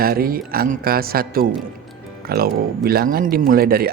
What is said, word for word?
dari angka satu. Kalau bilangan dimulai dari